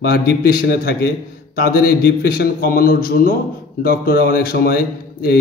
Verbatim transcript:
বা ডিপ্রেশনে থাকে, তাদের এই ডিপ্রেশন কমানোর জন্য ডক্টররা অনেক সময় এই